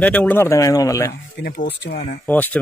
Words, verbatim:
ഏറ്റവും കൂടുതൽ നടന്ന കാര്യങ്ങളല്ലേ. പിന്നെ പോസ്റ്റ്മാൻ പോസ്റ്റ്